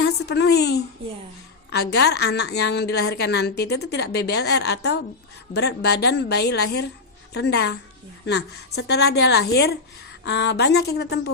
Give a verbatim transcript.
harus penuhi. Yeah. Agar anak yang dilahirkan nanti itu tidak B B L R atau berat badan bayi lahir rendah. Yeah. Nah, setelah dia lahir uh, banyak yang kita tempuh.